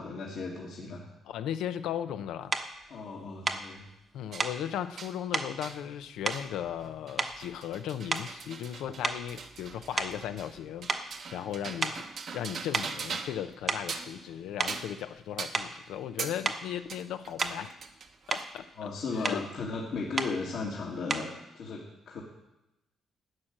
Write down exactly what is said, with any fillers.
的那些东西吗？哦，那些是高中的了。哦哦，对。嗯，我就上初中的时候，当时是学那个几何证明题，就是说他给你，比如说画一个三角形，然后让你让你证明这个和那个垂直，然后这个角是多少度。我觉得那些那些都好难。哦，是吗？可能每个人擅长的，就是科